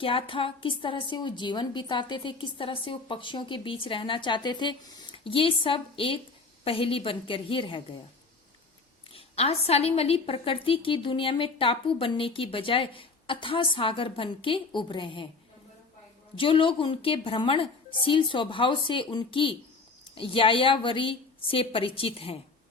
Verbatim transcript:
क्या था, किस तरह से वो जीवन बिताते थे, किस तरह से वो पक्षियों के बीच रहना चाहते थे, ये सब एक पहेली बनकर ही रह गया। आज सालिम अली प्रकृति की दुनिया में टापू बनने की बजाय अथाह सागर बन के उभरे हैं। जो लोग उनके भ्रमणशील स्वभाव से, उनकी यायावरी से परिचित हैं,